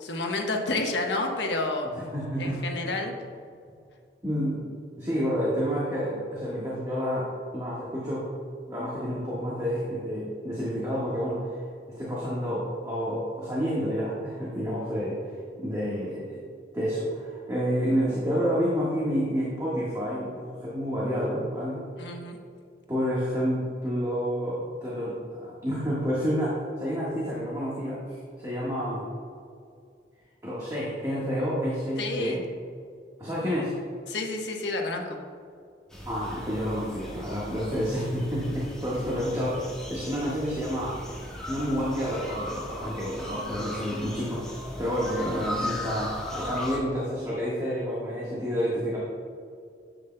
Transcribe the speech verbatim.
Su momento estrella, ¿no? Pero en general. Mm, sí, bueno, el tema es que, o sea, en mi caso yo la- las escucho, además que tiene un poco más de, de- de significado, porque bueno, estoy pasando o, o saliendo ya, digamos, de, de, de eso. Eh, en el sitio ahora mismo aquí mi, mi Spotify, pues, es muy variado, ¿vale? Ujú. Por ejemplo, te- pues una, o sea, hay una artista que no conocía, se llama Rosé, R O S E. Sí, ¿Sabes quién es? sí, sí, sí, sí, la conozco. Ah, es que yo lo conocía, la verdad, entonces, por eso lo he escuchado. Es una canción que se llama No me guantea la palabra, aunque no, creo que soy un chico, pero bueno, porque la canción está, está muy bien, entonces lo que dice pues, me he sentido identificado.